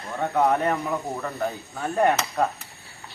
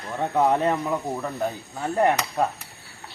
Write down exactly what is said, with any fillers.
കുറെ കാലം നമ്മളെ കൂടെ ഉണ്ടായി. നല്ല ഇണക്ക.